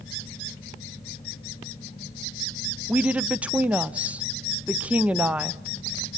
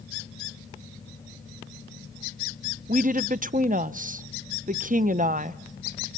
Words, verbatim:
We did it between us, the king and I.